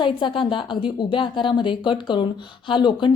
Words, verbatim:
साईजचा कांदा अगदी उभ्या आकारामध्ये कट करून हा लोखंडी